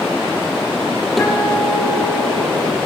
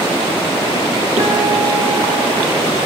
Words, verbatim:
(no speech)